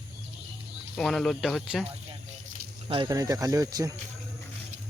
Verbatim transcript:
ওখানে লোডটা হচ্ছে আর এখানে এটা খালি হচ্ছে।